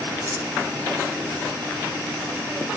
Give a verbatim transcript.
(no speech)